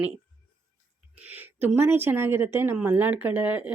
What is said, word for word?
ತುಂಬಾ ಚೆನ್ನಾಗಿರುತ್ತೆ. ನಮ್ಮ ಮಲೆನಾಡು ಕಡೆ